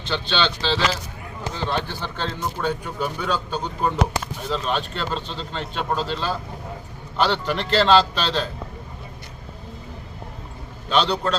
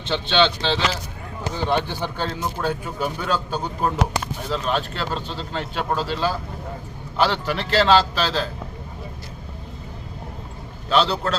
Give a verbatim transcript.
ಚರ್ಚೆ ಆಗ್ತಾ ಇದೆ. ರಾಜ್ಯ ಸರ್ಕಾರ ಇನ್ನೂ ಕೂಡ ಹೆಚ್ಚು ಗಂಭೀರವಾಗಿ ತೆಗೆದುಕೊಂಡು ಇದರಲ್ಲಿ ರಾಜಕೀಯ ಬೆರೆಸೋದಕ್ಕೆ ನಾನು ಇಚ್ಛೆ ಪಡೋದಿಲ್ಲ. ಆದರೆ ತನಿಖೆ ಏನಾಗ್ತಾ ಇದೆ ಯಾವುದೂ ಕೂಡ